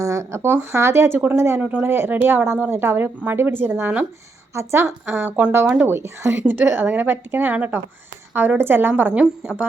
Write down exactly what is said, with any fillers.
അപ്പോൾ ആദ്യം അച്ചുക്കുട്ടനെ ധ്യാനോട്ടോളെ റെഡി ആവടാന്ന് പറഞ്ഞിട്ട് അവർ മടി പിടിച്ചിരുന്നാണ് അച്ഛ കൊണ്ടുപോകാണ്ട് പോയി. കഴിഞ്ഞിട്ട് അതങ്ങനെ പറ്റിക്കണതാണ് കേട്ടോ. അവരോട് ചെല്ലാൻ പറഞ്ഞു. അപ്പോൾ